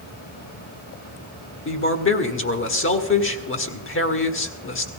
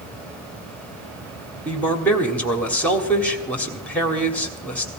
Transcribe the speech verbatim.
We barbarians were less selfish, less imperious, less